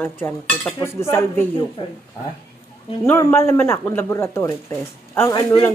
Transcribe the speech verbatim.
ang tiyan ko. Tapos salveyo ko. Ha? Normal naman ako, laboratory test. Ang ano lang